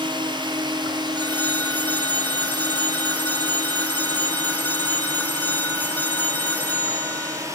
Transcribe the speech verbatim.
(no speech)